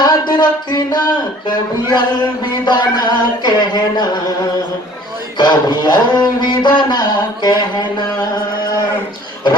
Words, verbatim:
याद रखना कभी अलविदा ना कहना, कभी अलविदा ना कहना।